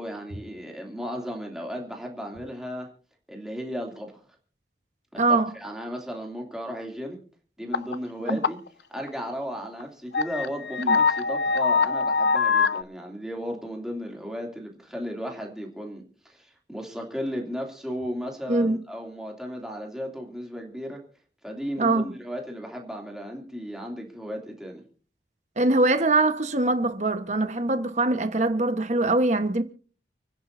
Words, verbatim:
يعني معظم الأوقات بحب أعملها اللي هي الطبخ. الطبخ اه. يعني أنا مثلا ممكن أروح الجيم، دي من ضمن هواياتي. أرجع أروق على نفسي كده وأطبخ لنفسي طبخة أنا بحبها جدا. يعني دي برضه من ضمن الهوايات اللي بتخلي الواحد يكون مستقل بنفسه مثلا، امم. أو معتمد على ذاته بنسبة كبيرة. فدي من ضمن اه. الهوايات اللي بحب أعملها. أنتي عندك هوايات إيه تاني؟ الهوايات ان انا اخش المطبخ برضو، انا بحب اطبخ واعمل اكلات برضو حلوه قوي يعني دي.